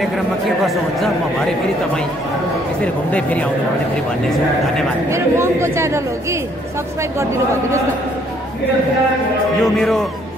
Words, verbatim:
कार्यक्रममा के कसो हुन्छ म भरे फेरि तपाईँ यसरी घुम्दै फेरि आउनु भने फेरि भन्नेछु। धन्यवाद। मेरो ममको च्यानल हो कि सब्सक्राइब गरिदिनु भनिदिनुहोस् न। यो मेरो